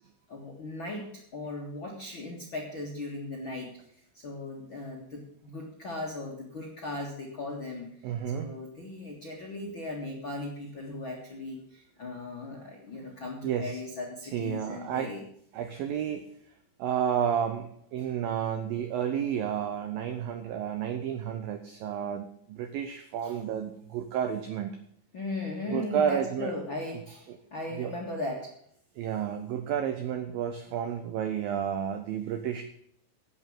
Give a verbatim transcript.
uh, night or watch inspectors during the night. So uh, the Gurkhas or the Gurkhas they call them. Mm-hmm. So they generally they are Nepali people who actually uh, you know come to Yes. various other See, cities, uh, and I they actually um, in uh, the early uh, nine hundred, uh, nineteen hundreds, uh, British formed the Gurkha Regiment. hmm Gurkha that's Regiment. true. I I Yeah, remember that. yeah, Gurkha Regiment was formed by uh, the British